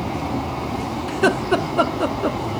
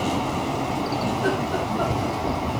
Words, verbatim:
(no speech)